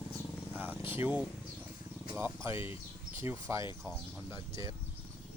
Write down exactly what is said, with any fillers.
คิ้วล้อไอคิ้วไฟของ Honda Jazz